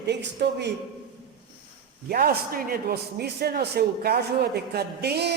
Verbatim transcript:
Tekstovi jasno in nedvosmisleno se ukažuje, da